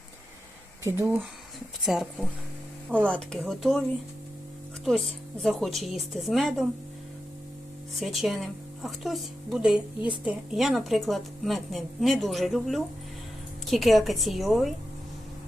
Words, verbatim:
піду в церкву. Оладки готові. Хтось захоче їсти з медом свяченим, а хтось буде їсти. Я, наприклад, мед не, не дуже люблю, тільки акаційовий.